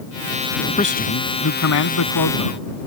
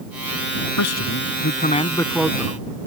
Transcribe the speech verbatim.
Christian, who commanded the Clotho,